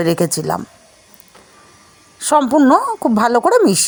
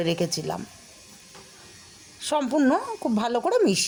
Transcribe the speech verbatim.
রেখেছিলাম। সম্পূর্ণ খুব ভালো করে মিশিয়ে